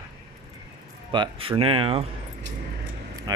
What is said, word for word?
But for now,